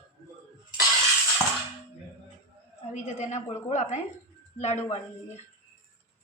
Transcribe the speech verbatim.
આવી રીતે તેના ગોળ ગોળ આપણે લાડુ વાળી લઈએ।